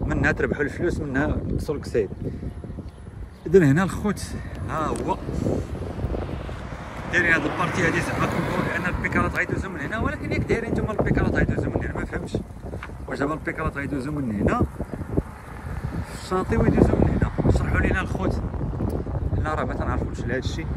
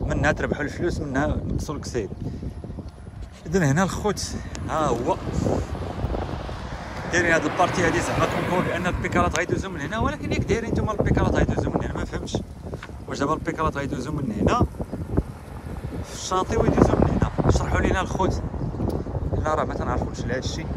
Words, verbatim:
منها تربحوا الفلوس، منها تنقصوا الكسيد. اذا هنا الخوت ها هو دايرين هاد البارتي هادي زعما تقولوا بان البيكارات غيدوزو من هنا، ولكن ياك دايرين نتوما البيكارات غيدوزو من هنا ما فهمتش واش دابا البيكارات غيدوزو من هنا في الشاطئ ويدوزو من هنا. شرحوا لينا الخوت، حنا راه ما تنعرفوش لهذا الشيء.